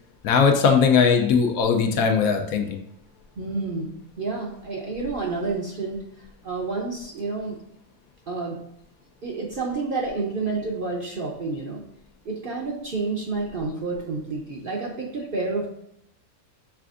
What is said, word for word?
Now it's something I do all the time without thinking. Hmm. Yeah. I, I- you know, another incident. Uh, once, you know, uh, it, it's something that I implemented while shopping. You know, it kind of changed my comfort completely. Like I picked a pair of